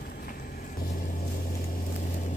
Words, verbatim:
(no speech)